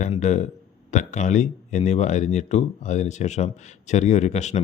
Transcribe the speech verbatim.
രണ്ട് തക്കാളി എന്നിവ അരിഞ്ഞിട്ടു. അതിനുശേഷം ചെറിയൊരു കഷ്ണം